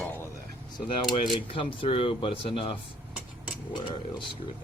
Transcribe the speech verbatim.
all of that. So that way they come through, but it's enough where it'll screw it down.